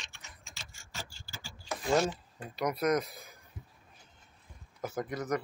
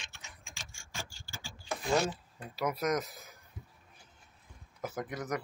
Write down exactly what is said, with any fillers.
Bueno, entonces hasta aquí les dejo.